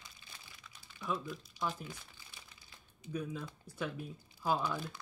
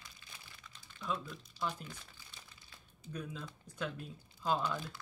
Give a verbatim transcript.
I hope the frosting is good enough instead of being hard.